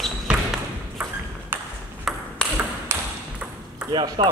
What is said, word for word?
Ja, stark.